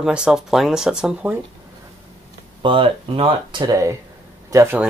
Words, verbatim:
myself playing this at some point, but not today. Definitely